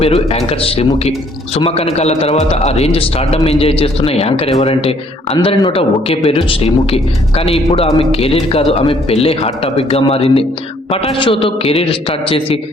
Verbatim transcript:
పేరు యాంకర్ శ్రీముఖి. సుమ కనకాల తర్వాత ఆ రేంజ్ స్టార్డమ్ ఎంజాయ్ చేస్తున్న యాంకర్ ఎవరంటే అందరి నోట ఒకే పేరు శ్రీముఖి. కానీ ఇప్పుడు ఆమె కెరీర్ కాదు, ఆమె పెళ్ళే హాట్ టాపిక్గా మారింది. పటాస్ షోతో కెరీర్ స్టార్ట్ చేసి